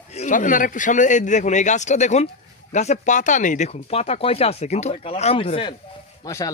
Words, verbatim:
চলেন আর একটু সামনে। এই দেখুন এই গাছটা দেখুন, গাছে পাতা নেই, দেখুন পাতা কয়টা আছে কিন্তু আম ধরে। মাশাআল্লাহ।